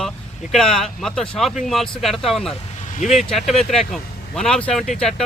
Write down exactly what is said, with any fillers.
ఇక్కడ మొత్తం shopping malls కడతా ఉన్నారు. ఇవి చట్ట వ్యతిరేకం. వన్ ఆఫ్ సెవెంటీ చట్టం